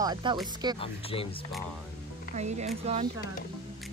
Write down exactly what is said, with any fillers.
God, that was scary. I'm James Bond. Are you James Bond?